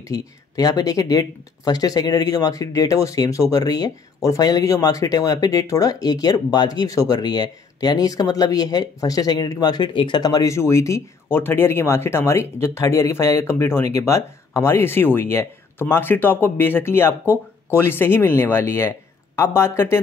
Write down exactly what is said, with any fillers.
थी। तो यहाँ पे देखिए date first year second year की जो मार्कशीट डेट है वो सेम शो कर रही है और फाइनल की जो मार्कशीट है वो यहाँ पे डेट थोड़ा एक ईयर बाद की शो कर रही है। तो यानी इसका मतलब ये है फर्स्ट ईयर सेकेंड ईयर की मार्कशीट एक साथ हमारी इश्यू हुई थी और थर्ड ईयर की मार्कशीट हमारी जो थर्ड ईयर की फाइनल ईयर कंप्लीट होने के बाद हमारी इश्यू हुई है। तो मार्कशीट तो आपको बेसिकली आपको कॉलेज से ही मिलने वाली है। अब बात करते हैं